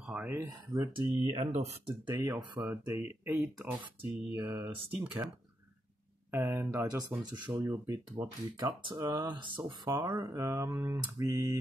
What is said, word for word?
Hi, we're at the end of the day of uh, day eight of the uh, Steam Camp, and I just wanted to show you a bit what we got uh, so far. Um, we